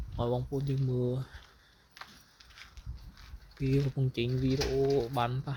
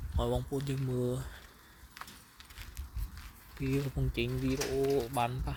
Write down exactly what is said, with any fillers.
hỏi bóng phun thì mưa video bằng chính video bán pa